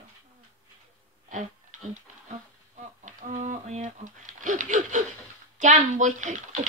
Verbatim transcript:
Ờ, ờ, ờ, ờ, ờ, ờ. Cho em bôi.